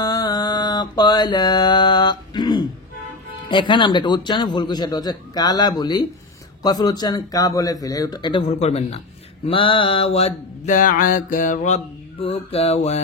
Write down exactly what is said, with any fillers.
কালা এখানে আমরা একটা উচ্চারণে ভুল করি, সেটা হচ্ছে কালা বলি, কফের উচ্চারণ কা বলে ফেলে, এটা ভুল করবেন না। মা ওয়াদ্দাআকা রাব্বুকা ওয়া